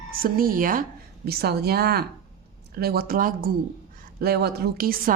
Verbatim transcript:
seni ya, misalnya lewat lagu, lewat lukisan,